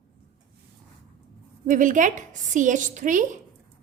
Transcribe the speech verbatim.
we will get C H three